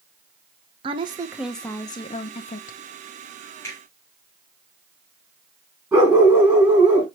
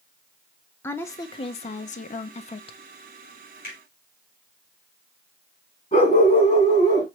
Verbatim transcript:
Honestly criticize your own effort.